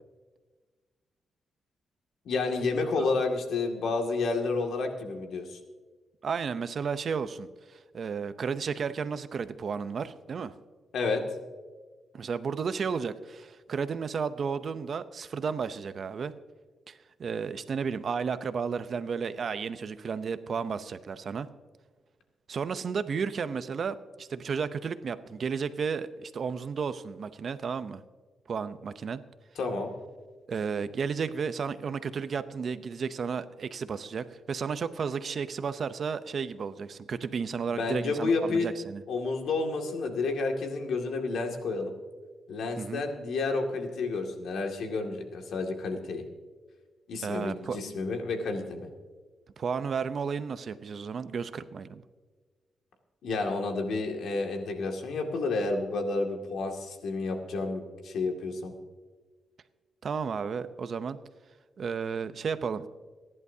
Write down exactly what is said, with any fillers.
Yani yemek olarak işte bazı yerler olarak gibi mi diyorsun? Aynen, mesela şey olsun. Ee, kredi çekerken nasıl kredi puanın var, değil mi? Evet. Mesela burada da şey olacak. Kredin mesela doğduğunda sıfırdan başlayacak abi. Ee, işte ne bileyim, aile akrabaları falan böyle ya yeni çocuk falan diye puan basacaklar sana. Sonrasında büyürken mesela işte bir çocuğa kötülük mü yaptın? Gelecek ve işte omzunda olsun makine, tamam mı? Puan makinen. Tamam. Ee, gelecek ve sana ona kötülük yaptın diye gidecek, sana eksi basacak. Ve sana çok fazla kişi eksi basarsa şey gibi olacaksın. Kötü bir insan olarak direkt Bence bu insanlar anlayacak yapı seni. omuzda olmasın da direkt herkesin gözüne bir lens koyalım. Hı hı. Lensten diğer o kaliteyi görsünler. Her şeyi görmeyecekler. Sadece kaliteyi. Ee, İsmimi, pu- cismimi ve kalitemi. puan verme olayını nasıl yapacağız o zaman? Göz kırpmayla mı? Yani ona da bir e, entegrasyon yapılır eğer bu kadar bir puan sistemi yapacağım bir şey yapıyorsam. Tamam abi, o zaman ee, şey yapalım.